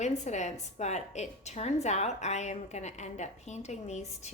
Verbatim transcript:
coincidence, but it turns out I am going to end up painting these